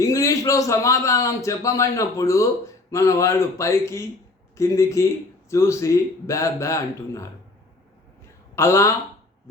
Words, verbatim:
ఇంగ్లీష్లో సమాధానం చెప్పమన్నప్పుడు మన వాళ్ళు పైకి కిందికి చూసి బ్యా బ్యా అంటున్నారు. అలా